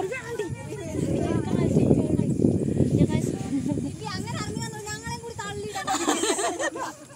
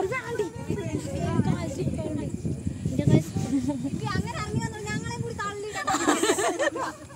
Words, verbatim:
അങ്ങനെ